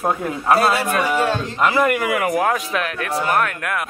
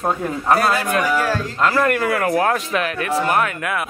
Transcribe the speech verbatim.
Fucking, I'm not even gonna, I'm not even gonna wash that. It's mine now.